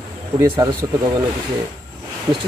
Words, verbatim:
କୋଡ଼ିଏ ସାରସ୍ୱତ ଭବନ କିଛି ନିଶ୍ଚିତ